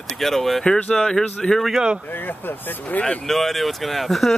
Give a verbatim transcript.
The getaway. Here's uh here's here we go. There you go. I have no idea what's gonna happen.